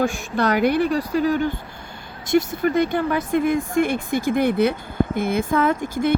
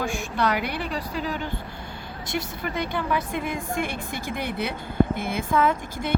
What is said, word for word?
boş daire ile gösteriyoruz. Çift sıfırdayken baş seviyesi eksi ikideydi. E, saat ikide